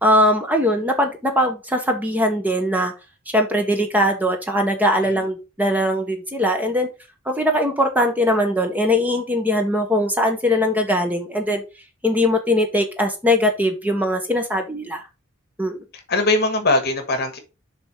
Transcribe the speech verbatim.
Um, ayun napag napagsasabihan din na siyempre delikado at saka nag-aalalang la lang din sila and then ang pinakaimportante naman dun, eh, naiintindihan mo kung saan sila nanggagaling and then hindi mo tini-take as negative yung mga sinasabi nila. Mm. Ano ba yung mga bagay na parang ki